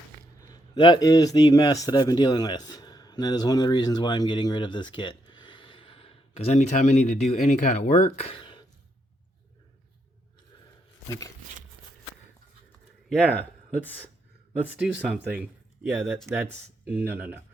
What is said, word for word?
that is the mess that I've been dealing with. And that is one of the reasons why I'm getting rid of this kit. Because anytime I need to do any kind of work, like, yeah, let's let's do something. Yeah, that that's no no no.